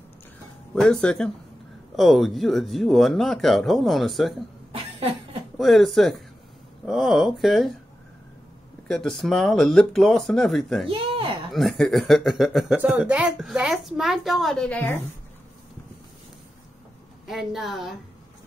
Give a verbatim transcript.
Wait a second. Oh, you you are a knockout. Hold on a second. Wait a second. Oh, okay. You got the smile, the lip gloss, and everything. Yeah. So that that's my daughter there, and uh,